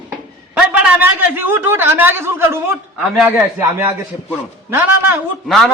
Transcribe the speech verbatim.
এই বড় আমি আগে আসি উঠ উঠ আমি আগে চুল কাটবো উঠ আমি আগে আসি আমি আগে শেভ করব না না না উঠ না